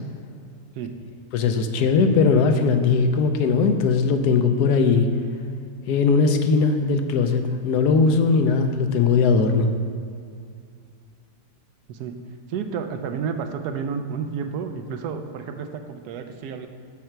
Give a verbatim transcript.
Y pues eso es chévere, pero no, al final dije como que no, entonces lo tengo por ahí en una esquina del closet. No lo uso ni nada, lo tengo de adorno. Sí, sí, también me pasó también un, un tiempo, incluso, por ejemplo, esta computadora que estoy